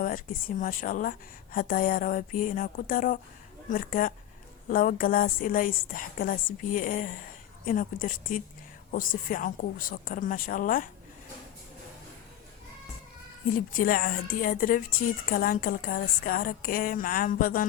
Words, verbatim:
arkisi maasha Allah hada yaa raba biyo inaan ku daro marka laba galaas ilaa saddex galaas biyo eh inaan ku dartid oo si fiican kugu soo kar maasha Allah hilib jilaaca hadii aad rabtid kalaan kalkaal iska arag ee macaan badan